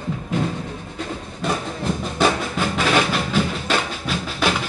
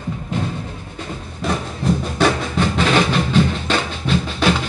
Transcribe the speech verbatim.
(no speech)